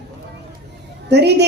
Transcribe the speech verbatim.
तरी